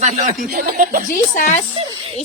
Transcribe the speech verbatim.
Jesus